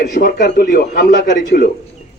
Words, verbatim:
সরকার দলীয় হামলাকারী ছিল।